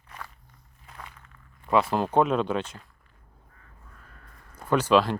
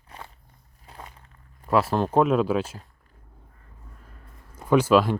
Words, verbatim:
Класному кольору, до речі. Volkswagen.